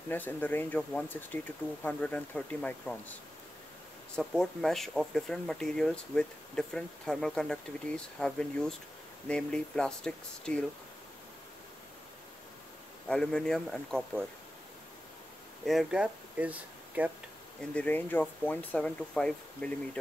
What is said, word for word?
thickness in the range of one sixty to two hundred thirty microns. Support mesh of different materials with different thermal conductivities have been used, namely plastic, steel, aluminium and copper. Air gap is kept in the range of zero point seven to five millimeters.